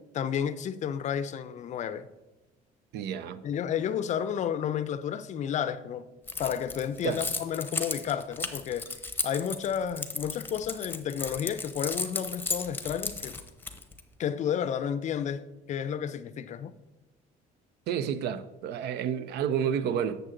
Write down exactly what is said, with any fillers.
también existe un Ryzen nueve. Ya. Ellos, ellos usaron no- nomenclaturas similares, como para que tú entiendas más o menos cómo ubicarte, ¿no? Porque hay muchas, muchas cosas en tecnología que ponen unos nombres todos extraños que, que tú de verdad no entiendes qué es lo que significa, ¿no? Sí, sí, claro. En algo me ubico, bueno.